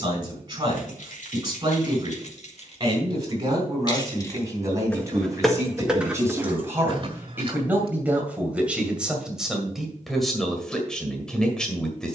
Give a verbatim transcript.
signs of betrayal, he explained everything. And if the guard were right in thinking the lady to have received it with a gesture of horror, it could not be doubtful that she had suffered some deep personal affliction in connection with this